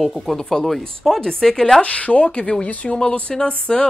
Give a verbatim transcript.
pouco quando falou isso. Pode ser que ele achou que viu isso em uma alucinação.